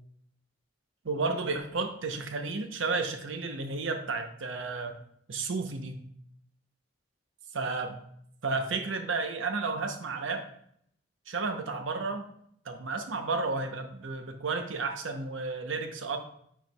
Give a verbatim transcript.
وبرضه بيحط شخاليل شبه الشخاليل اللي هي بتاعت آه، الصوفي دي. ف ففكره بقى ايه، انا لو هسمع راب شبه بتاع بره، طب ما اسمع بره وهيبقى ب- بكواليتي احسن وليركس